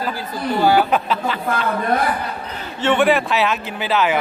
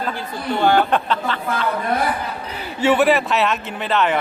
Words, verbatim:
เครื่องกินสุดตัวอยู่ประเทศไทยหากินไม่ได้ครับ